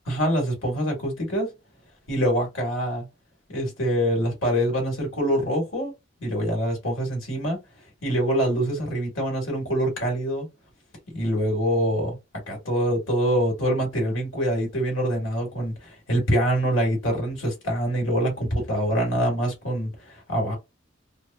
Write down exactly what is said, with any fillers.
Ajá, las esponjas acústicas. Y luego acá, este, las paredes van a ser color rojo. Y luego ya las esponjas encima. Y luego las luces arribita van a ser un color cálido. Y luego acá todo, todo, todo el material bien cuidadito y bien ordenado con el piano, la guitarra en su stand y luego la computadora nada más con abajo.